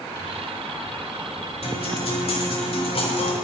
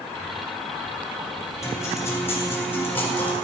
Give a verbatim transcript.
(no speech)